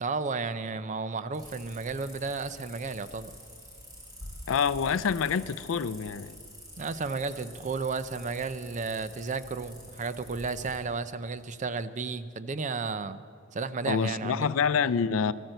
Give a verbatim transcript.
اه هو يعني ما هو معروف ان مجال الويب ده اسهل مجال يعتبر. اه هو اسهل مجال تدخله يعني. اسهل مجال تدخله واسهل مجال آه، تذاكره، حاجاته كلها سهله، واسهل مجال تشتغل بيه، فالدنيا سلاح مداح هو يعني الصراحة عندنا. فعلا